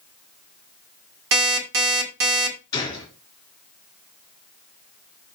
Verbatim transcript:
(no speech)